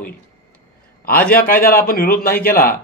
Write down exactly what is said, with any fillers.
होईल. आज या कायद्याला आपण विरोध नाही केला